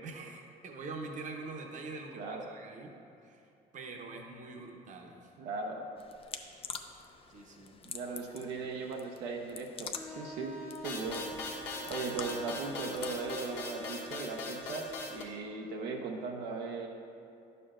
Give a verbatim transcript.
Voy a omitir algunos detalles de lo que claro. pasa ahí, pero es muy brutal. Claro. Sí, sí. Ya lo descubriré yo cuando esté ahí en directo. Sí, sí. Oye, pues te la apunto todo de eso, la historia, y te voy a ir contando a ver